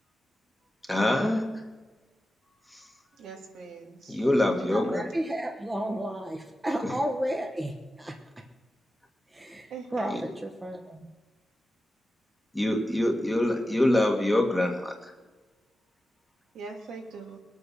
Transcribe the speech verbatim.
Huh? Yes, please. You love yogurt. already have long life. Already. You Prophet, you're funny. you you you, you love your grandmother. Yes, I do.